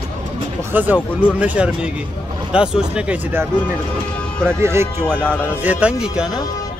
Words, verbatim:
په ښځه او په لور نه شرمېږي دا سوچ نه کوي چې دا لور مې پردي غېږ کې ولاړه ده زه تنګ یې که نه